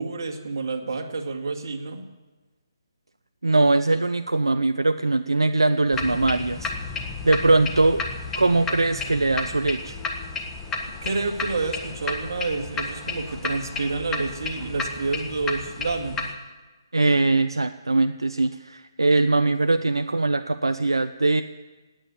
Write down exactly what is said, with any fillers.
como las vacas o algo así, ¿no? No, es el único mamífero que no tiene glándulas mamarias. De pronto, ¿cómo crees que le da su leche? Creo que lo había escuchado alguna vez. Ellos como que transpiran la leche y las crías los lamen. Eh, exactamente, sí. El mamífero tiene como la capacidad de